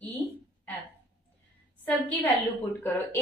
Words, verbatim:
E F. सबकी value put करो।